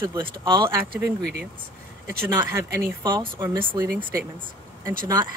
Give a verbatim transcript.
should list all active ingredients. It should not have any false or misleading statements and should not